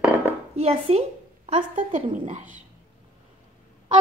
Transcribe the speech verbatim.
Y así hasta terminar.